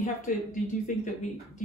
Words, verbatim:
You have to, did you think that we...